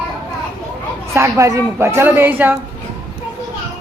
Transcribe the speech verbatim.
શાકભાજી મૂકવા. ચલો બેસી જાઓ.